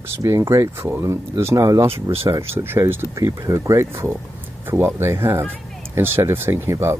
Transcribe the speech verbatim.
Being grateful, and there's now a lot of research that shows that people who are grateful for what they have, instead of thinking about